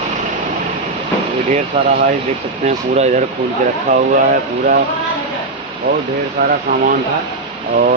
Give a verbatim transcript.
ये ढेर सारा है, देख सकते हैं पूरा इधर खोल के रखा हुआ है, पूरा बहुत ढेर सारा सामान था। और